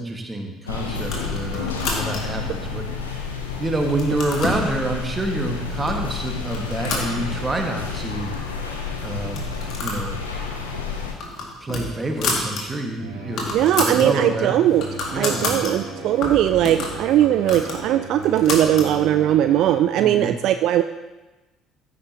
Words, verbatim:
Interesting concept uh, when that happens, but you know, when you're around her, I'm sure you're cognizant of that, and you try not to, uh, you know, play favorites. I'm sure you. You're no, I mean I that. don't. Yeah. I don't. I'm totally like I don't even really. Talk, I don't talk about my mother-in-law when I'm around my mom. I mean, it's like why.